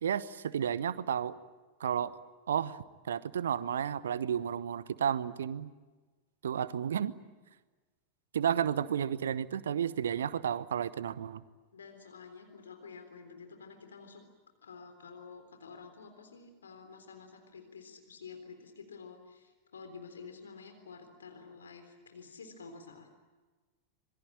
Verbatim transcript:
Ya setidaknya aku tahu kalau, oh ternyata tuh normal ya, apalagi di umur-umur kita mungkin tuh, atau mungkin kita akan tetap punya pikiran itu, tapi setidaknya aku tahu kalau itu normal. Dan soalnya menurut aku ya, kommitmen itu karena kita masuk, eee, kalau kata orang tuh apa sih, eee, masa-masa kritis, usia kritis gitu loh. Kalau di bahasa Inggris namanya quarter life crisis kalau nggak salah.